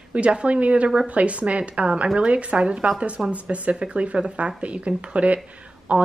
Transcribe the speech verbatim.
We definitely needed a replacement. Um, I'm really excited about this one specifically for the fact that you can put it